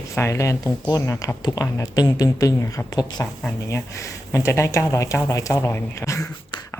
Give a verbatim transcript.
สายแลนตรงก้นนะครับทุกอันนะตึงตึงตึงนะครับครบสามอันอย่างเงี้ยมันจะได้เก้าร้อย เก้าร้อย เก้าร้อยไหมครับเอา